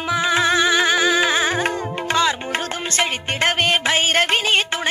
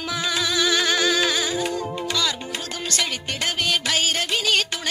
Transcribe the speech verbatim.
car முழுதும் செழித்திடவே பைரவி நீ துணை